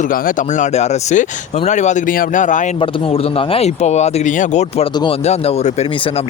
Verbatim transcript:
இருக்காங்க தமிழ்நாடு அரசு. முன்னாடி பார்த்துக்கிட்டிங்க அப்படின்னா ராயன் படத்துக்கும் கொடுத்துருந்தாங்க. இப்போ பார்த்துக்கிட்டிங்க கோட் படத்துக்கும் வந்து அந்த ஒரு பெர்மிஷன் அப்படி